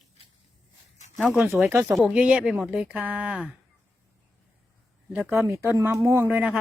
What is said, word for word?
น้องคนสวยก็ส่งปลูกเยอะแยะไปหมดเลยค่ะแล้วก็มีต้นมะม่วงด้วยนะคะ